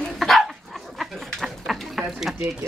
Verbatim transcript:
That's ridiculous.